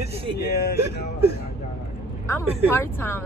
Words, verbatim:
Shit. Yeah, you know, I got it. I'm a part-time.